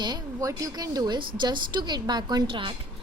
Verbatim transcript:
what you can do is, just to get back on track,